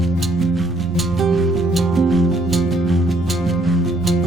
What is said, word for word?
(no speech)